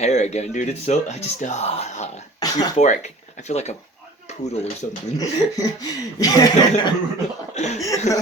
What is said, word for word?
hair again, dude. It's so I just ah euphoric. I feel like a poodle or something.